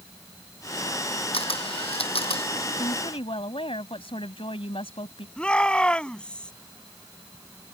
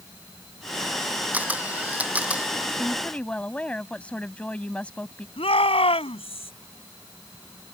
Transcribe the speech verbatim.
I'm pretty well aware of what sort of joy you must both be. Yes!